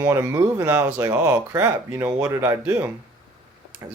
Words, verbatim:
want to move, and I was like, oh crap, you know, what did I do?